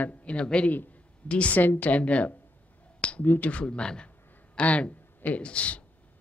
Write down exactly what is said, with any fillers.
in a very decent and uh, beautiful manner. And it's